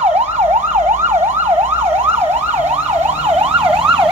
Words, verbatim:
(no speech)